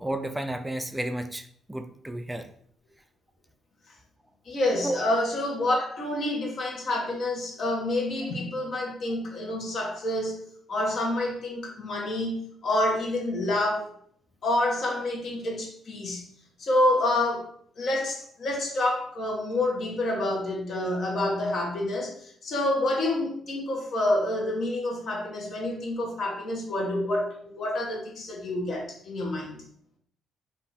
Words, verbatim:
Or define happiness very much good to hear. Yes, uh, so what truly defines happiness? Uh, maybe people might think, you know, success, or some might think money, or even love, or some may think it's peace. So uh, let's let's talk uh, more deeper about it, uh, about the happiness. So what do you think of uh, uh, the meaning of happiness? When you think of happiness, what do what what are the things that you get in your mind?